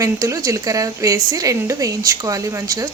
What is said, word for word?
మెంతులు జీలకర్ర వేసి రెండు వేయించుకోవాలి మంచిగా